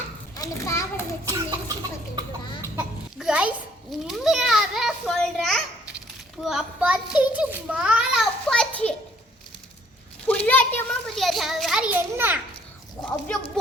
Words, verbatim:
அந்த பாக்கெட் வச்சு நெருப்பு பத்திக்கலாம் गाइस உண்மையாவே சொல்றேன் பத்திச்சு மாலை பத்தி ஃபுல்லா டேமா பத்தியாச்சு வேற என்ன அப்படியே